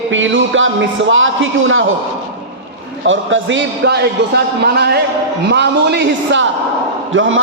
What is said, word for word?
पीलू का मिसवाक ही क्यों ना हो। और कज़ीब का एक दूसरा माना है मामूली हिस्सा जो हमारे